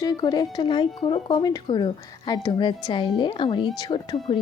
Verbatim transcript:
করে একটা লাইক করো, কমেন্ট করো। আর তোমরা চাইলে আমার এই ছোট্ট